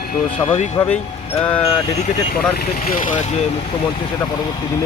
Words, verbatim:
তো স্বাভাবিকভাবেই ডেডিকেটেড করার ক্ষেত্রে যে মুখ্যমন্ত্রী সেটা পরবর্তী দিনে